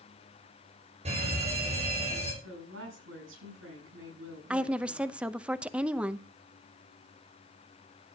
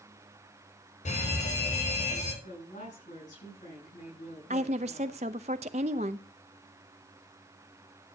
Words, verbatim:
So, last words from Frank made Will I have never said so before to anyone.